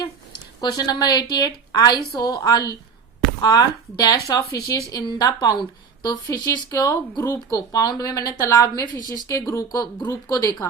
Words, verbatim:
Question number eighty eight, I so uh dash of fishes in the pound. तो fishes को group को, pound में मैंने तालाब में फिशेस के ग्रुप को ग्रुप को देखा।